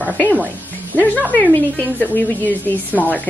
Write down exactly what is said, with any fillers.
our family. There's not very many things that we would use these smaller